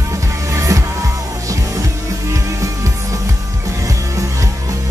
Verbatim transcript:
(no speech)